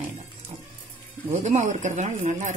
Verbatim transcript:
கோதுமை வறுக்கிறதுலாம் நல்லா